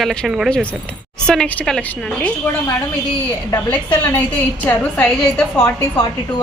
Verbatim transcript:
Collection కూడా చూసేద్దాం. So next collection అండి కూడా మేడం ఇది డబుల్ ఎక్స్ఎల్ అని అయితే ఇచ్చారు. సైజ్ అయితే ఫార్టీ ఫార్టీ టూ